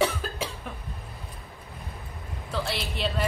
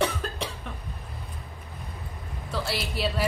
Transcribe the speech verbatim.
तो एक ये